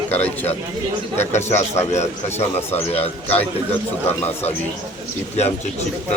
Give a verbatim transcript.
करायच्या त्या कशा असाव्यात, कशा नसाव्यात, काय त्याच्यात सुधारणा असावी, इथले आमचे चिफ्ट